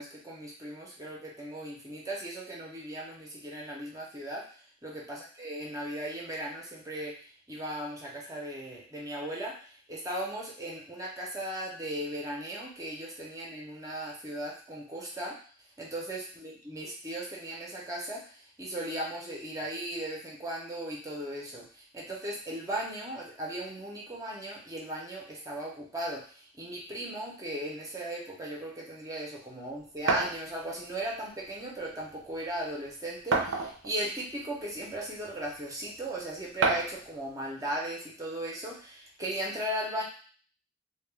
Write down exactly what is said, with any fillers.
Es que con mis primos creo que tengo infinitas y eso que no vivíamos ni siquiera en la misma ciudad. Lo que pasa es que en Navidad y en verano siempre íbamos a casa de, de mi abuela. Estábamos en una casa de veraneo que ellos tenían en una ciudad con costa. Entonces mi- mis tíos tenían esa casa y solíamos ir ahí de vez en cuando y todo eso. Entonces el baño, había un único baño y el baño estaba ocupado. Y mi primo, que en esa época yo creo que tendría eso como once años, algo así, no era tan pequeño, pero tampoco era adolescente. Y el típico que siempre ha sido el graciosito, o sea, siempre ha hecho como maldades y todo eso, quería entrar al baño